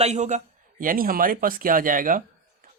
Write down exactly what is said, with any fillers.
सत्ताई होगा, यानी हमारे पास क्या आ जाएगा,